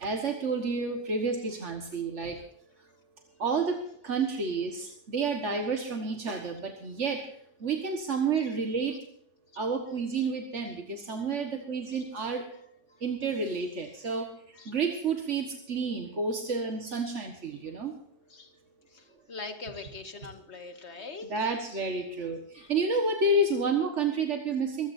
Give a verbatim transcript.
As I told you previously, Chansey, like all the countries, they are diverse from each other, but yet we can somewhere relate our cuisine with them because somewhere the cuisine are interrelated. So Greek food feels clean, coastal, and sunshine feel, you know. Like a vacation on plate, right? That's very true. And you know what? There is one more country that we're missing.